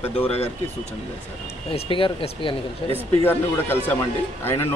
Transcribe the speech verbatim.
పెద్దవర గారికి సూచన చేశారు. ఎస్పీ గారు ఎస్పీ గారిని కలిసారు ఎస్పీ గారిని కూడా కలిసామండి. ఆయన